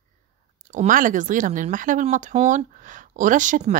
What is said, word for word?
ومعلقة صغيرة من المحلب المطحون ورشة ملح.